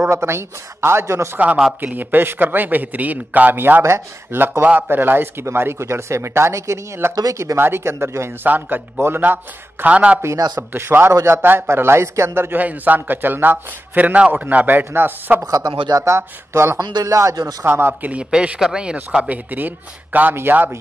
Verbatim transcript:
जरूरत नहीं। आज जो नुस्खा हम आपके लिए पेश कर रहे हैं बेहतरीन कामयाब है। लकवा पैरालाइज की बीमारी को जड़ से मिटाने के लिए, लकवे की बीमारी के अंदर जो है इंसान का बोलना खाना पीना सब दुश्वार हो जाता है। पैरालाइज के अंदर जो है इंसान का चलना फिरना उठना बैठना सब खत्म हो जाता। तो अल्हम्दुलिल्लाह जो नुस्खा हम आपके लिए पेश कर रहे हैं ये नुस्खा बेहतरीन कामयाब